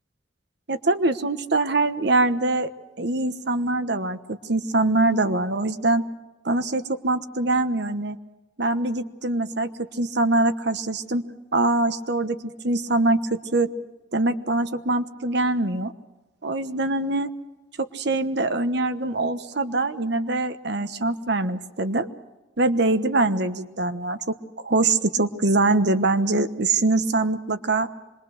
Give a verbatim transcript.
Ya, tabii sonuçta her yerde iyi insanlar da var, kötü insanlar da var. O yüzden bana şey çok mantıklı gelmiyor, hani, ben bir gittim mesela kötü insanlarla karşılaştım. "A, işte, oradaki bütün insanlar kötü." demek bana çok mantıklı gelmiyor. O yüzden, hani, çok şeyim de ön yargım olsa da yine de, eee, şans vermek istedim ve değdi bence cidden ya. Çok hoştu, çok güzeldi. Bence düşünürsen mutlaka